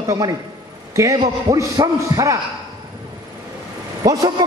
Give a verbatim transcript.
বর্তমানে কেবল পরিশ্রম ছাড়া